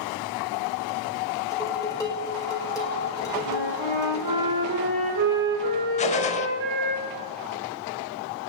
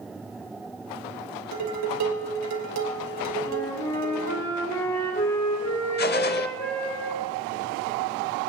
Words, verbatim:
(no speech)